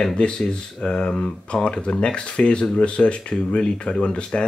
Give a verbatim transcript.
And this is um, part of the next phase of the research to really try to understand